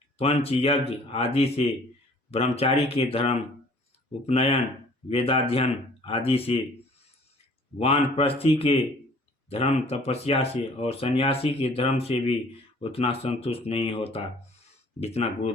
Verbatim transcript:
पंच यज्ञ आदि से, ब्रह्मचारी के धर्म, उपनयन, वेदाध्ययन आदि से, वानप्रस्थी के धर्म तपस्या से और सन्यासी के धर्म से भी उतना संतुष्ट नहीं होता जितना गुरु